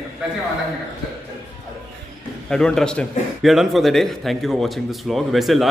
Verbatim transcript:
I don't trust him. We are done for the day. Thank you for watching this vlog. वैसे